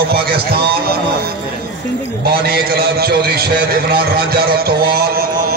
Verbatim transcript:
पाकिस्तान बानी कलब चौधरी शहीद इमरान रांझा रफ्तवाल